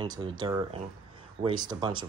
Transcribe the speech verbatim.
into the dirt and waste a bunch of